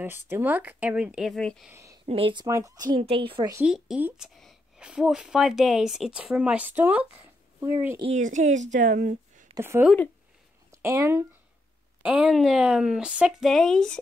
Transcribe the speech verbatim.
stomach every every it's my teen day for he eat for five days. It's for my stomach where is is um the food, and and um six days